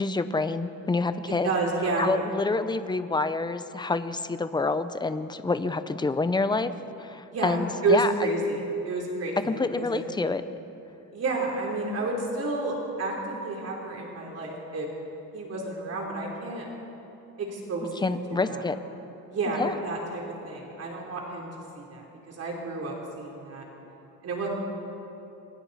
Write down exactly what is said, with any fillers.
Use your brain when you have a It kid, does, how it yeah. literally rewires how you see the world and what you have to do in your life, Yeah, and it was yeah, I crazy. It was I crazy completely because relate to it. Yeah, I mean, I would still actively have her in my life if he wasn't around, but I can't You expose him can't to risk that it. You Yeah, can't. that type of thing. I don't want him to see that because I grew up seeing that, and it wasn't